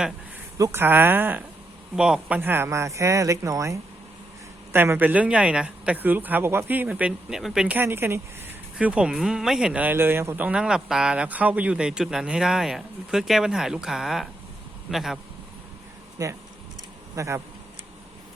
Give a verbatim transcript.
ลูกค้าบอกปัญหามาแค่เล็กน้อยแต่มันเป็นเรื่องใหญ่นะแต่คือลูกค้าบอกว่าพี่มันเป็นเนี่ยมันเป็นแค่นี้แค่นี้คือผมไม่เห็นอะไรเลยผมต้องนั่งหลับตาแล้วเข้าไปอยู่ในจุดนั้นให้ได้อะเพื่อแก้ปัญหาลูกค้านะครับเนี่ยนะครับ